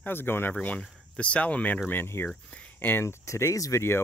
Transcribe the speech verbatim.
How's it going, everyone? The Salamander Man here, and today's video